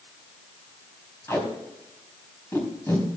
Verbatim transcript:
(no speech)